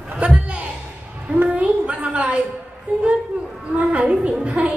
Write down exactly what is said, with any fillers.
ก็นั่นแหละทำไมมาทำอะไรฉันก็มาหาพี่สิงห์ไง